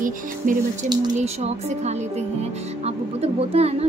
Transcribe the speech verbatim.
मेरे बच्चे मूली शौक से खा लेते हैं। आपको पता होता है ना